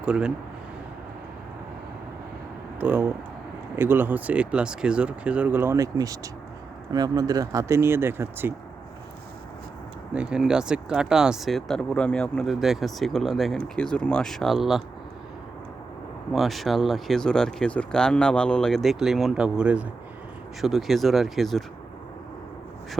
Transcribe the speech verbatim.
করবেন। তো এগুলো হচ্ছে এ ক্লাস খেজুর, খেজুরগুলো অনেক মিষ্টি। আমি আপনাদের হাতে নিয়ে দেখাচ্ছি। দেখেন গাছে কাটা আছে, তারপর আমি আপনাদের দেখাচ্ছি এগুলো। দেখেন খেজুর, মাশাআল্লাহ মাশাআল্লাহ, খেজুর আর খেজুর। কার না ভালো লাগে, দেখলেই মনটা ভরে যায়, শুধু খেজুর আর খেজুর।